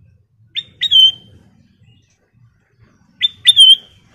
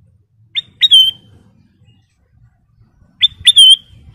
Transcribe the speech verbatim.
(no speech)